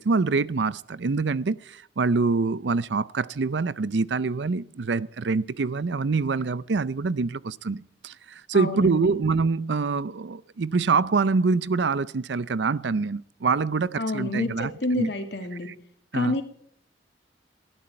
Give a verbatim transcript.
వాళ్ళు రేట్ మారుస్తారు. ఎందుకంటే వాళ్ళు వాళ్ళ షాప్ ఖర్చులివ్వాలి, అక్కడ జీతాలివ్వాలి, రె రెంట్‌కివ్వాలి, అవన్నీ ఇవ్వాలి గాబట్టి అది గూడా దీంట్లోకొస్తుంది. సో, ఇప్పుడు అవునండి. మనం ఆహ్, ఇప్పుడు షాప్ వాళ్ళని గురించి కూడా ఆలోచించాలి కదా! అంటాను నేను. వాళ్ళకి గూడా అవును. ఖర్చులుంటాయి మీరు కదా! చెప్పింది ఖచ్చితంగా. రైటే అండి. ఆ! కానీ